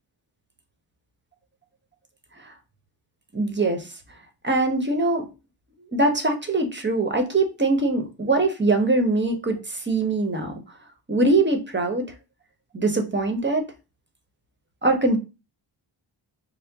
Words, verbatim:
Yes. And you know, that's actually true. I keep thinking, what if younger me could see me now? Would he be proud, disappointed, or con-